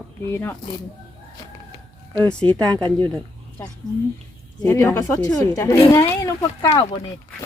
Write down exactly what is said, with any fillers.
ดีเนาะดินเออสีต่างกันอยู่เด้อจ้ะสีเดียวก็สดชื่นจ้ะนี่ไงนกพะเก้าบ่นี่